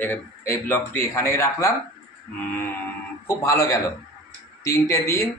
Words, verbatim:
এই ব্লগটি এখানেই রাখলাম। খুব ভালো গেল, তিনটে দিন